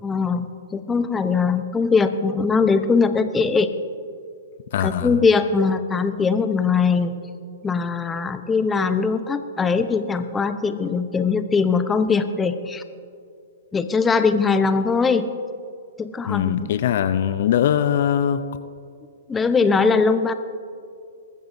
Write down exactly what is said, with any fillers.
Ờ, chứ không phải là công việc mang đến thu nhập cho chị. Cái công À, việc mà tám tiếng một ngày mà đi làm lương thấp ấy thì chẳng qua chị kiểu như tìm một công việc để để cho gia đình hài lòng thôi, chứ ừ, còn ý là đỡ. đỡ phải nói là lông bát.